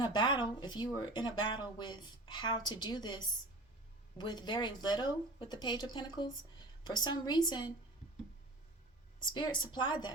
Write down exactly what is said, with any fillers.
a battle, if you were in a battle with how to do this with very little with the Page of Pentacles, for some reason, Spirit supplied that